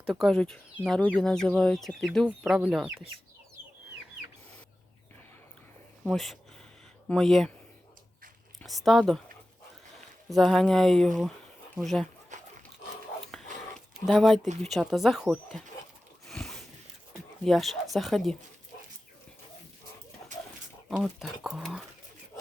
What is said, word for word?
то кажуть, в народі називається, піду вправлятись. Ось моє стадо. Заганяю його вже. Давайте, дівчата, заходьте. Яша, заходи. От такого.